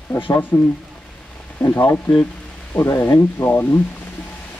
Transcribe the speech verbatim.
erschossen, enthauptet oder erhängt worden.